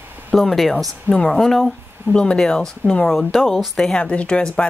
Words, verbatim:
Bloomingdale's numero uno, Bloomingdale's numero dos, they have this dress by